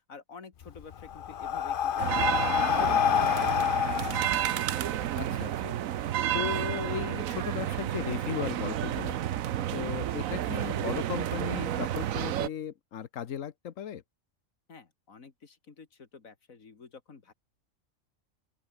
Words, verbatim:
আর অনেক ছোট ব্যবসা কিন্তু এভাবেই কিন্তু তো এই যে ছোট ব্যবসাকে রিনিউয়াল বলা যায়। তো এটা কি বড় কোম্পানি দখল করলে আর কাজে লাগতে পারে? হ্যাঁ, অনেক দেশে কিন্তু ছোট ব্যবসার রিভিউ যখন